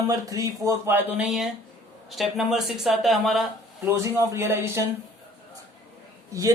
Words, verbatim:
Number three four five तो नहीं है। स्टेप नंबर सिक्स आता है हमारा क्लोजिंग ऑफ रियलाइजेशन। ये